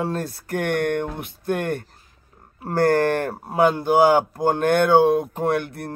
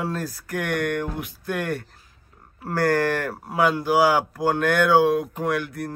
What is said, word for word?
Es que usted me mandó a poner o con el dinero